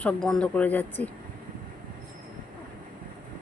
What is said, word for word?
সব বন্ধ করে যাচ্ছি।